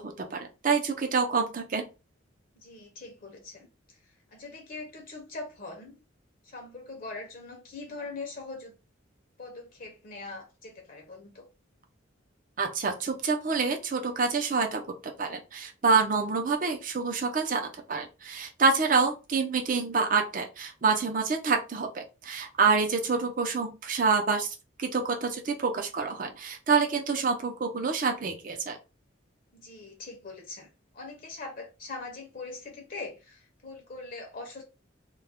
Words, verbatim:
হতে পারে। তাই ঝুঁকিটাও কম থাকে। জি, ঠিক বলেছেন। আর যদি কেউ একটু চুপচাপ হন, সম্পর্ক গড়ার জন্য কি ধরনের সহজ উদ পদক্ষেপ নেয়া যেতে পারে বলুন তো? আচ্ছা, চুপচাপ হলে ছোট কাজে সহায়তা করতে পারেন বা নম্রভাবে শুভ সকাল জানাতে পারেন। তাছাড়াও টিম মিটিং বা আড্ডায় মাঝে মাঝে থাকতে হবে। আর এই যে ছোট প্রশংসা বা কৃতজ্ঞতা যদি প্রকাশ করা হয়, তাহলে কিন্তু সম্পর্কগুলো সামনে এগিয়ে যায়। জি, ঠিক বলেছেন। অনেকে সাপা সামাজিক পরিস্থিতিতে ভুল করলে অস্বস্তি